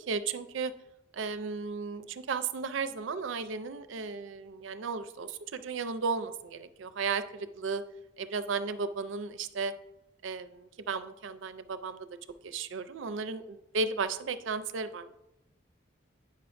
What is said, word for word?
ki çünkü, emm, çünkü aslında her zaman ailenin, eee, yani, ne olursa olsun çocuğun yanında olması gerekiyor. Hayal kırıklığı, eee, biraz anne babanın, işte, emm, ki ben bunu kendi anne babamda da çok yaşıyorum. Onların belli başlı beklentileri var.